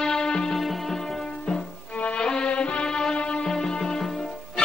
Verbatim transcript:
(no speech)